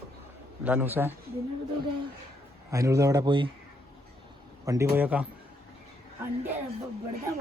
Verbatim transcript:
ധനുസേ അതിനൊരു എവിടെ പോയി? വണ്ടി പോയേക്കാം.